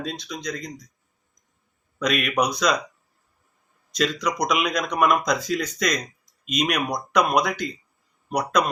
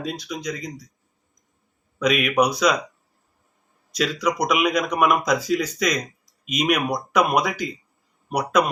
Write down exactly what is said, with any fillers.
అందించడం జరిగింది. మరి బహుశా చరిత్ర పుటల్ని కనుక మనం పరిశీలిస్తే ఈమె మొట్టమొదటి మొట్ట